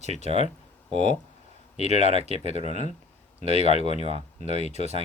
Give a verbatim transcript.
칠 절 오. 이를 알았기에 베드로는 너희가 알거니와 너희 조상이